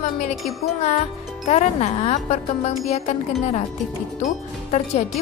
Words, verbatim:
memiliki bunga karena perkembangbiakan generatif itu terjadi